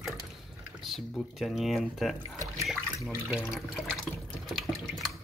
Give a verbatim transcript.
si butti a niente, va bene.